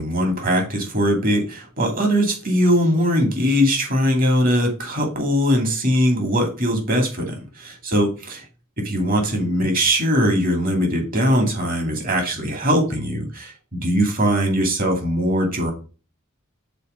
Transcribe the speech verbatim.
one practice for a bit, while others feel more engaged trying out a couple and seeing what feels best for them. So, if you want to make sure your limited downtime is actually helping you, do you find yourself more drawn?